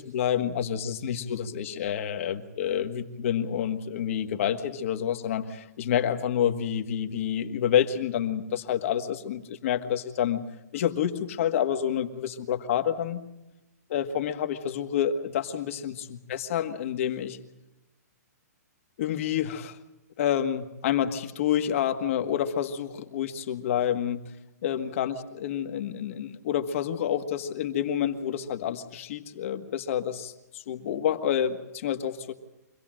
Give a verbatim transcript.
zu bleiben. Also, es ist nicht so, dass ich, äh, äh, wütend bin und irgendwie gewalttätig oder sowas, sondern ich merke einfach nur, wie wie wie überwältigend dann das halt alles ist und ich merke, dass ich dann nicht auf Durchzug schalte, aber so eine gewisse Blockade dann, äh, vor mir habe. Ich versuche, das so ein bisschen zu bessern, indem ich irgendwie, ähm, einmal tief durchatme oder versuche, ruhig zu bleiben, ähm, gar nicht in in in in oder versuche auch, das in dem Moment, wo das halt alles geschieht, äh, besser das zu beobachten, äh, beziehungsweise drauf zu